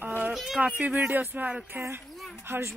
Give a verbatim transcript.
और काफी वीडियोस में आ रखे हैं हर्ष